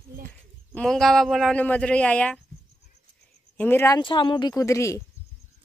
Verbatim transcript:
मोंगावा बनाउने मजरै आया हामी रान्छ मु भी कुदरी